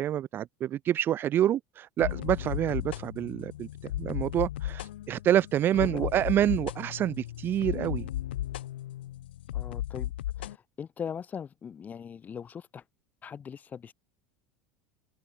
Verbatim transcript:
هي ما بتعد ما بتجيبش واحد يورو لأ بادفع بيها ال بادفع بال بالبتاع، لأ الموضوع اختلف تمامًا وأأمن وأحسن بكتير أوي. آه، طيب أنت مثلًا ف يعني لو شُفت حد لسه بيس